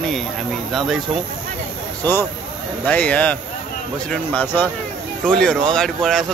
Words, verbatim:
नि हामी जाँदैछौँ। सो दाइ यहाँ बसिरहनु भएको छ, टोलीहरू अगाडि बढाएको छ।